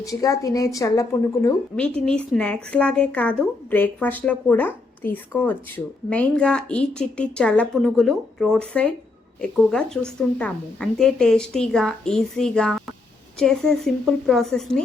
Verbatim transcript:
రుచిగా తినే చల్ల పునుగులు వీటిని స్నాక్స్ లాగే కాదు బ్రేక్ఫాస్ట్ లో కూడా తీసుకోవచ్చు. మెయిన్ గా ఈ చిట్టి చల్ల పునుగులు రోడ్ సైడ్ ఎక్కువగా చూస్తుంటాము. అంతే టేస్టీగా ఈజీగా చేసే సింపుల్ ప్రాసెస్ ని